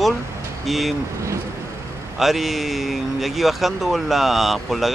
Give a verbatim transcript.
Y Ari, y aquí bajando por la, por la